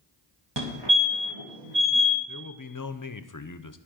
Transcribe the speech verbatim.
There will be no need for you to